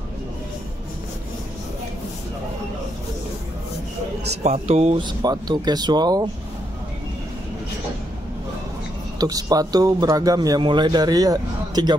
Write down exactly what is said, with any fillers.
Sepatu, sepatu casual. Untuk sepatu beragam ya, mulai dari tiga